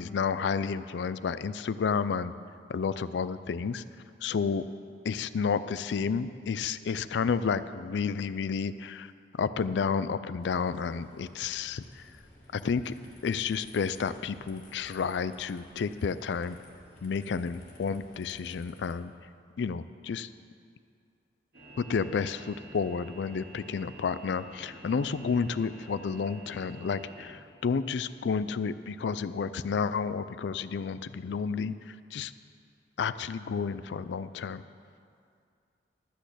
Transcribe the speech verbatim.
is now highly influenced by Instagram and a lot of other things. So it's not the same. It's it's kind of like really, really up and down, up and down, and it's, I think it's just best that people try to take their time, make an informed decision, and, you know, just put their best foot forward when they're picking a partner, and also go into it for the long term. Like, don't just go into it because it works now or because you didn't want to be lonely. Just actually go in for a long term.